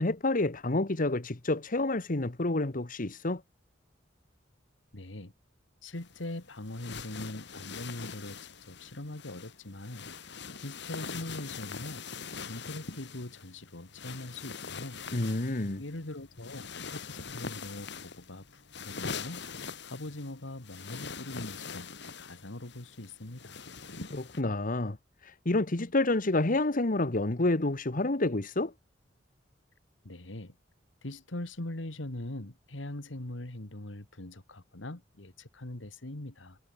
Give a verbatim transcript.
해파리의 방어 기작을 직접 체험할 수 있는 프로그램도 혹시 있어? 네, 실제 방어 행동은 완전 용도로 직접 실험하기 어렵지만 디지털 시뮬레이션이나 인터랙티브 전시로 체험할 수 있어요. 음, 예를 들어서 터치 스크린으로 보고가 부풀어지거나 갑오징어가 먹물을 뿌리는 모습을 가상으로 볼 수 있습니다. 그렇구나. 이런 디지털 전시가 해양생물학 연구에도 혹시 활용되고 있어? 네, 디지털 시뮬레이션은 해양 생물 행동을 분석하거나 예측하는 데 쓰입니다.